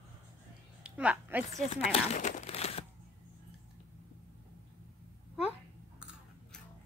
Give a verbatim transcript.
Well, it's just my mom.